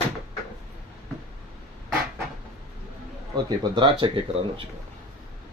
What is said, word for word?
Okay, இப்போ திராட்சை கேட்குறான்னு வச்சுக்கோங்க.